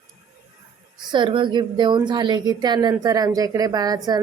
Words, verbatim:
सर्व गिफ्ट देऊन झाले की त्यानंतर आमच्या इकडे बाळाचा